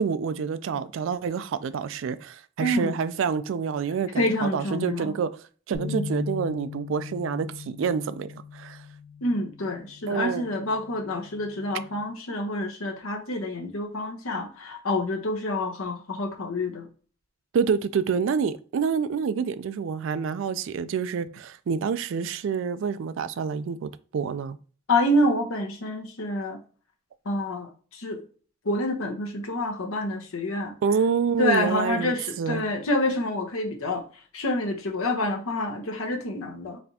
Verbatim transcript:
我我觉得找找到一个好的导师还是还是嗯，非常重要的，因为感觉好非常导师就整重要。个整个就决定了你读博生涯的体验怎么样。嗯，对，是的，而且嗯，包括老师的指导方式，或者是他自己的研究方向啊，我觉得都是要很好好考虑的。对对对对对，那你那那一个点就是我还蛮好奇的，就是你当时是为什么打算来英国读博呢？啊，因为我本身是，呃，是国内的本科是中外合办的学院，嗯，对，好原来如像这是此。对，这为什么我可以比较顺利的直博，要不然的话就还是挺难的。